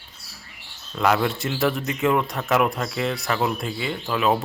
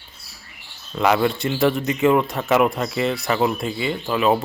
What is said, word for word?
লাভের চিন্তা যদি কেউ কারো থাকে ছাগল থেকে, তাহলে